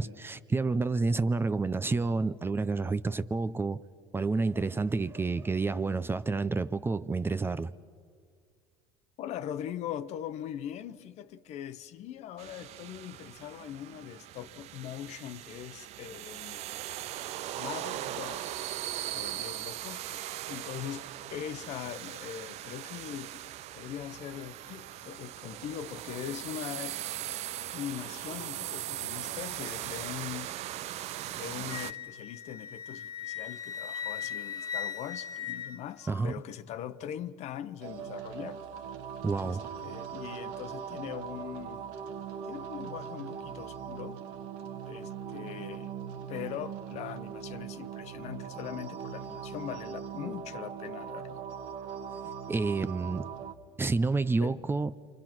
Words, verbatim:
Quería preguntarte si tienes alguna recomendación, alguna que hayas visto hace poco, o alguna interesante que, que, que digas, bueno, se va a estrenar dentro de poco, me interesa verla. Hola Rodrigo, todo muy bien. Fíjate que sí, ahora estoy muy interesado en una de stop motion que es eh, Mario, eh, Dios loco. Entonces, esa eh, creo que podría ser eh, contigo porque es una animación un poco futurista que de un, de un especialista en efectos especiales que trabajó así en Star Wars y demás, Ajá. pero que se tardó treinta años en desarrollar. Wow. Este, y entonces tiene un, tiene un lenguaje un poquito oscuro, este, pero la animación es impresionante. Solamente por la animación vale la, mucho la pena verlo. Eh, si no me equivoco,